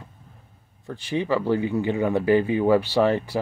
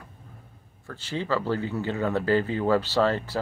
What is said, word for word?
for cheap. I believe you can get it on the Bayview website.